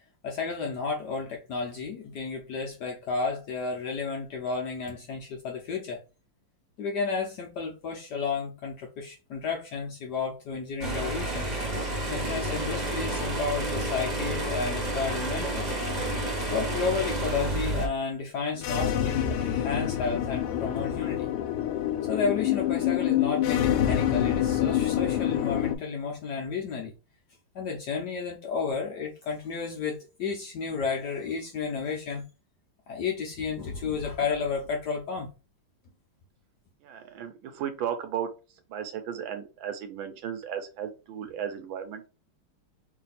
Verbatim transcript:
Uh, second, not all technology being replaced by cars. They are relevant, evolving, and essential for the future. They began as simple push-along contrap- contraptions, evolved through engineering revolution, influenced industries, empowered societies, and inspired inventions. What global ecology and define smart cities that enhance health and promote unity. So the evolution of bicycle is not merely mechanical; it is so- social, environmental, emotional, and visionary. And the journey isn't over; it continues with each new rider, each new innovation, uh, each decision to choose a pedal over a petrol pump. Yeah, and if we talk about bicycles and as inventions, as health tool, as environment,